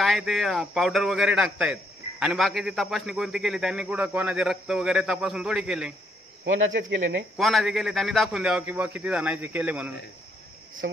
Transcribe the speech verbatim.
काय ते पावडर वगैरे टाकतायत आणि बाकीची तपासणी कोणती केली त्यांनी? कुठं कोणाचे रक्त वगैरे तपासून थोडी केले, कोणाचेच केले नाही, कोणाचे केले त्यांनी दाखवून द्यावं की बा किती जणांचे केले म्हणून.